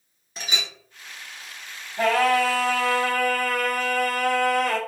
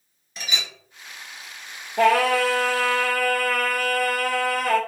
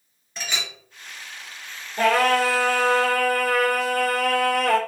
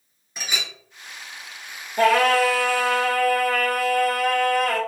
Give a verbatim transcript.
Ah!